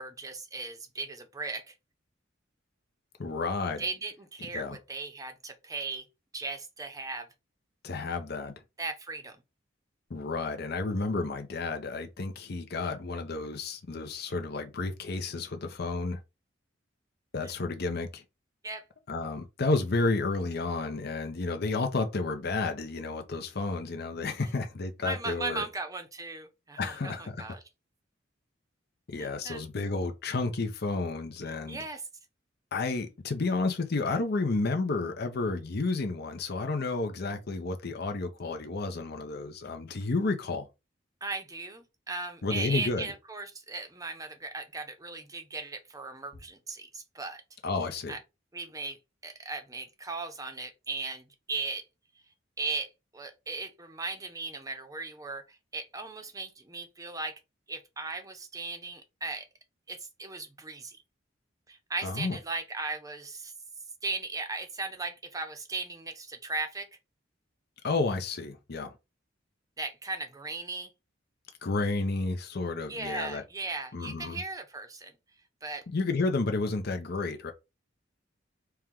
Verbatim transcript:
were just as big as a brick. Right. They didn't care Yeah. what they had to pay just to have To have that. that freedom. Right, and I remember my dad, I think he got one of those those sort of like briefcases with a phone, that sort of gimmick. Yep. Um, that was very early on, and, you know, they all thought they were bad, you know, with those phones, you know, they they My thought they mo my mom were got one too. I'm like, "Oh gosh." Yes, those big old chunky phones, and Yes. I to be honest with you, I don't remember ever using one, so I don't know exactly what the audio quality was on one of those. Um, do you recall? I do. Um, Were they any and and and good? of course, eh, my mother got uh, got it really did get it for emergencies, but Oh, I I see. we made eh, I've made calls on it, and it it wa it reminded me no matter where you were, it almost made me feel like if I was standing, uh, it's it was breezy. I sounded Oh, like I was standing yeah, it sounded like if I was standing next to traffic, oh, I see. Yeah. that kinda grainy. Grainy, sort of, yeah, Yeah, that yeah, you could mhm. hear the person, but You could hear them, but it wasn't that great, right?